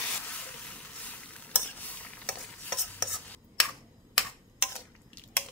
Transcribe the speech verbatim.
(no speech)